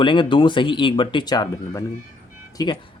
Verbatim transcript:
बोलेंगे दो सही एक बट्टे चार बन बन गई। ठीक है,